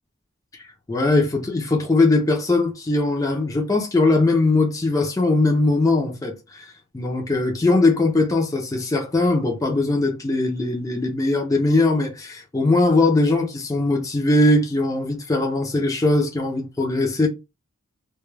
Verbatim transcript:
Ouais, il faut, il faut trouver des personnes qui ont la, je pense, qui ont la même motivation au même moment, en fait. Donc, euh, qui ont des compétences assez certaines. Bon, pas besoin d'être les, les, les- les meilleurs des meilleurs, mais au moins avoir des gens qui sont motivés, qui ont envie de faire avancer les choses, qui ont envie de progresser.